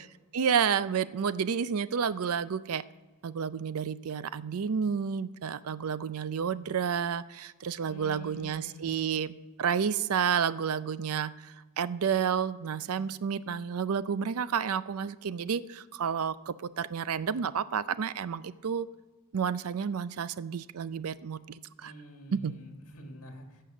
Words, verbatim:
Iya, bad mood. Jadi isinya tuh lagu-lagu kayak lagu-lagunya dari Tiara Andini, eee, lagu-lagunya Lyodra, terus lagu-lagunya si Mmm. Raisa, lagu-lagunya Adele, nah Sam Smith, nah lagu-lagu mereka Kak yang aku masukin. Jadi kalau keputarnya random nggak papa karena emang itu nuansanya nuansa sedih lagi bad mood gitu, Kak. Mmm, mhm. Nah